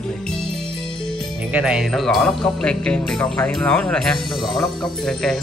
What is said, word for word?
Những cái này thì nó gõ lóc cốc len keng thì không phải nói nữa rồi ha, nó gõ lóc cốc len keng.